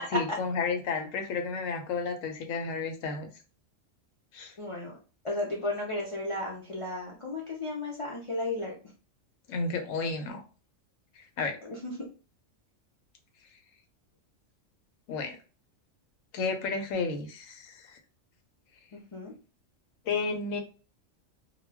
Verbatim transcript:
Sí, con Harry Styles. Prefiero que me vean como la tóxica de Harry Styles. Bueno, o sea, tipo, no quería ser la Ángela. ¿Cómo es que se llama esa Ángela Aguilar? Aunque hoy no. A ver, bueno, ¿qué preferís? Ujú. ¿Tener